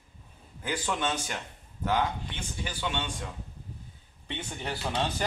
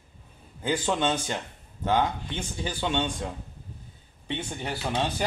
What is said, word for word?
Ressonância, tá? Pinça de ressonância, ó. Pinça de ressonância.